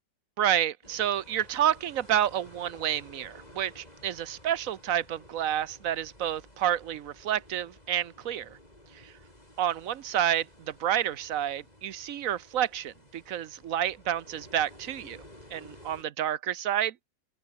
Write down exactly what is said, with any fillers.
Right, so you're talking about a one-way mirror, which is a special type of glass that is both partly reflective and clear. On one side, the brighter side, you see your reflection because light bounces back to you, and on the darker side,